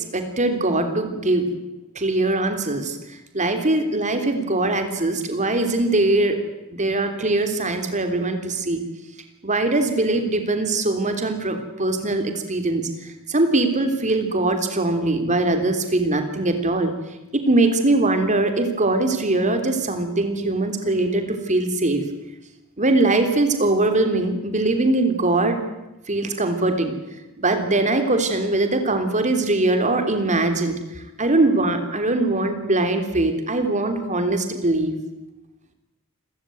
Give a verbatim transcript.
expected God to give clear answers. Life is life if God exists, why isn't there there are clear signs for everyone to see? Why does belief depend so much on pro- personal experience? Some people feel God strongly, while others feel nothing at all. It makes me wonder if God is real or just something humans created to feel safe. When life feels overwhelming, believing in God feels comforting. But then I question whether the comfort is real or imagined. I don't want I don't want blind faith. I want honest belief.